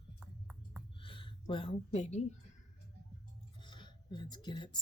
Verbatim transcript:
Well, maybe. Let's get it